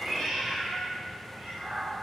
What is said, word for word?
(no speech)